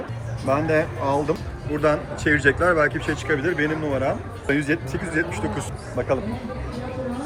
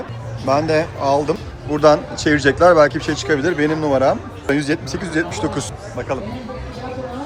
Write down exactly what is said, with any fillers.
Ben de aldım. Buradan çevirecekler. Belki bir şey çıkabilir. Benim numaram yüz yetmiş sekiz yüz yetmiş dokuz. Bakalım.